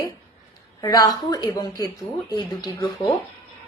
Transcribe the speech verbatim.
রাহু এবং কেতু এই দুটি গ্রহ